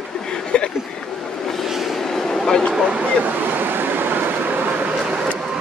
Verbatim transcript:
Ai,